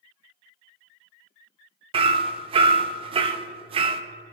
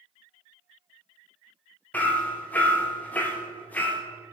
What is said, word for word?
(no speech)